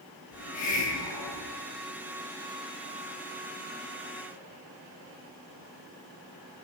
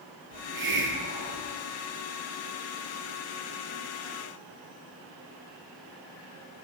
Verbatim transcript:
(no speech)